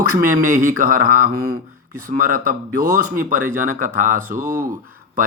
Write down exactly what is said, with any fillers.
मोक्ष में मैं ही कह रहा हूँ कि स्मर्तव्योस्मि परिजन कथासु।